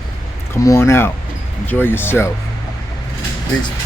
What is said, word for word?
Come on out. Enjoy yourself. Peace.